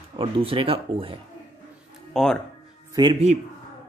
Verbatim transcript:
और दूसरे का ओ है, और फिर भी